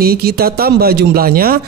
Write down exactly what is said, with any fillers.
kita tambah jumlahnya